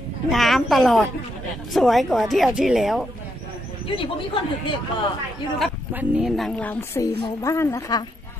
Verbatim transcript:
น้ำตลอดสวยกว่าเที่ยวที่แล้ววันนี้นางรำสี่หมู่บ้านนะคะ